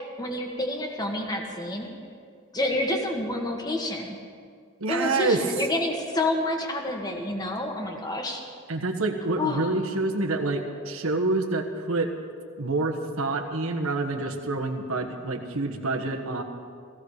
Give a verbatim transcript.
when you're thinking of filming that scene, you're just in one location. Yes. You're getting so much out of it, you know? Oh my gosh. And that's like what oh. really shows me that like shows that put more thought in rather than just throwing budget, like huge budget on